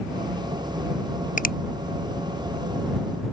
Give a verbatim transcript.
(no speech)